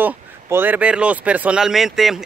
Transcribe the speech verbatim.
poder verlos personalmente.